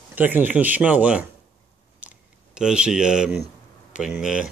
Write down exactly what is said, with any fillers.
I reckon you can smell that. There's the um, thing there.